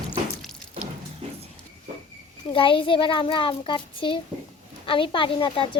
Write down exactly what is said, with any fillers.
guys এবার আমরা আম কাটছি, আমি পারি না তার জন্য